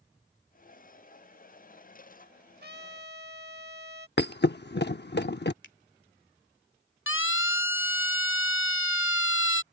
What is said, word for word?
(no speech)